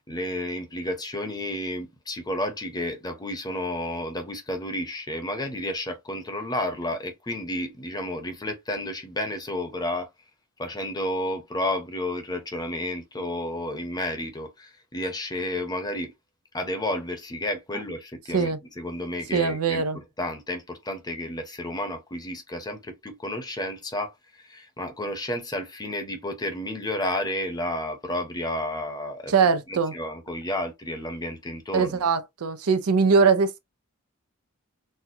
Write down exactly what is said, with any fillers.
le implicazioni psicologiche da cui sono, da cui scaturisce, magari riesce a controllarla e quindi, diciamo, riflettendoci bene sopra, facendo proprio il ragionamento in merito, riesce magari ad evolversi, che è quello Sì, effettivamente, secondo me, sì, è che, che è vero. importante. È importante che l'essere umano acquisisca sempre più conoscenza, ma conoscenza al fine di poter migliorare la propria eh, Certo, convivenza con gli altri e l'ambiente intorno. esatto. Ci si migliora se